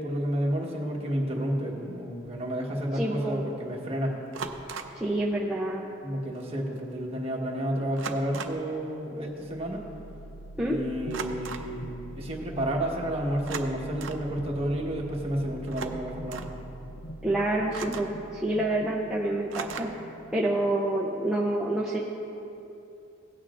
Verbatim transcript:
por lo que me demoro, sino porque me interrumpe, como que no me deja hacer las sí, cosas porque me frena. Sí, es verdad. Como que no sé, porque yo tenía planeado trabajar harto esta semana ¿Mm? y, y siempre parar a hacer el almuerzo y almorzar me corta todo el hilo y después se me hace mucho mal la jornada. Claro, sí, pues, sí, la verdad también me pasa, pero no, no sé.